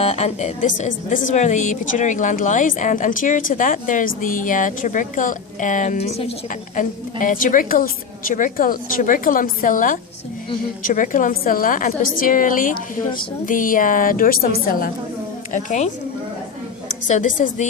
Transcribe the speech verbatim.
Uh, and this is this is where the pituitary gland lies, and anterior to that there's the uh, tubercle um, and uh, tubercle tubercle tuberculum sella, mm-hmm. tuberculum sella, and posteriorly the uh, dorsum sella. Okay, so this is the